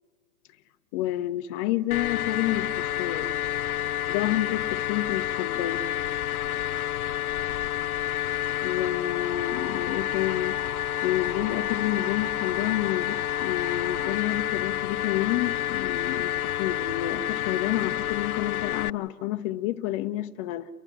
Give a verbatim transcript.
ومش عايزة شغل مستشفيات، ده hundred percent مش حاباه. و إيه تاني، والنظام أكيد النظام مش حاباه، ونفضل نعرف الراتب دي كمان مستحيل. يعني آخر شهرين أعتقد ممكن أفضل قاعدة عطلانة في البيت ولا إني أشتغلها.